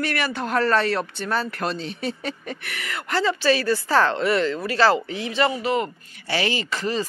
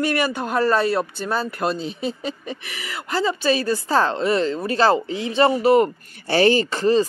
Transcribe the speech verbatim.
이면 더할 나위 없지만 변이. 환엽제이드 스타. 우리가 이 정도 에이 그